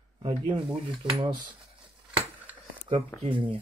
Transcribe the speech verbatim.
один будет у нас в коптильне.